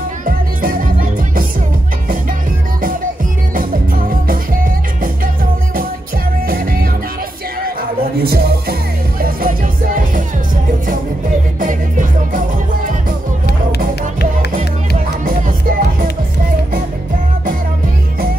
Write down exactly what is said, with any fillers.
You so, hey, that's what you say. You tell me, baby, baby, please don't go away. Oh, when I play, I never stay.